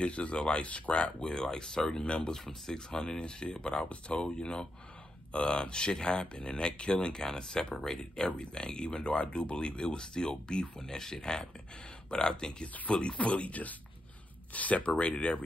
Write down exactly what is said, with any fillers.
pictures of like scrap with like certain members from six hundred and shit. But I was told, you know, uh, shit happened, and that killing kind of separated everything. Even though I do believe it was still beef when that shit happened, but I think it's fully, fully just separated everything.